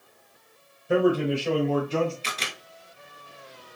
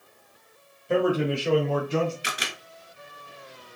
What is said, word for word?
Pemberton is showing more judgment.